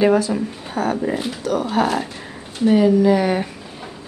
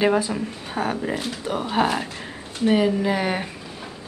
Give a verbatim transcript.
Det var som här bränt och här. Men eh,